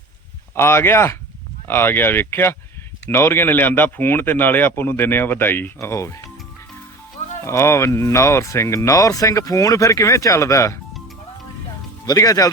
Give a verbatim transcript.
ਆ ਗਿਆ ਆ ਗਿਆ ਵੇਖਿਆ ਨੌਰੀਆਂ ਨੇ ਲਿਆਂਦਾ ਫੋਨ ਤੇ ਨਾਲੇ ਆਪਾਂ ਨੂੰ ਦਿੰਨੇ ਆ ਵਧਾਈ। ਓਹ ਓ ਨੌਰ ਸਿੰਘ ਨੌਰ ਸਿੰਘ ਫੋਨ ਫਿਰ ਕਿਵੇਂ ਚੱਲਦਾ? ਵਧੀਆ ਚੱਲ